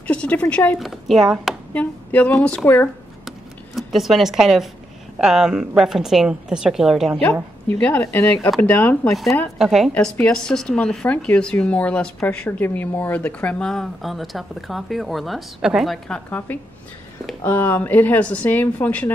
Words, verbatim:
Just a different shape. Yeah. Yeah. The other one was square. This one is kind of um, referencing the circular down yep, here. You got it. And then up and down like that. Okay. S P S system on the front gives you more or less pressure, giving you more of the crema on the top of the coffee or less. Okay. Like hot coffee. Um, it has the same functionality.